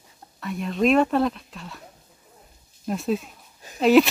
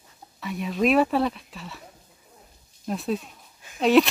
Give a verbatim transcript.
Allá arriba está la cascada. No sé si... Ahí está.